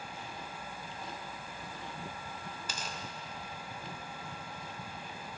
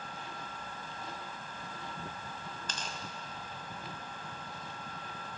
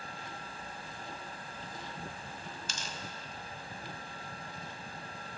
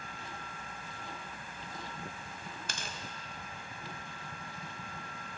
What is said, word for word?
(no speech)